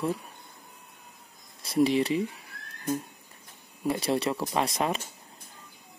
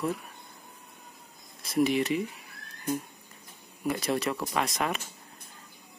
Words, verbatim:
dapur sendiri, nggak jauh-jauh ke pasar.